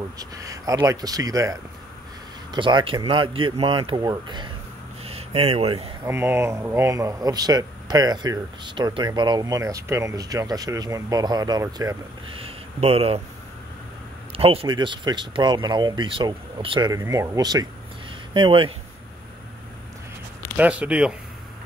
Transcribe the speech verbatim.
I'd like to see that, because I cannot get mine to work. Anyway, I'm on, on an upset path here. Start thinking about all the money I spent on this junk. I should have just went and bought a high dollar cabinet. But uh, hopefully this will fix the problem and I won't be so upset anymore. We'll see. Anyway, that's the deal.